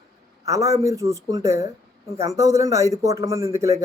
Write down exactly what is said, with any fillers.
అలా మీరు చూసుకుంటే ఇంక ఎంత అవుతుందండి ఐదు కోట్ల మంది ఎందుకులే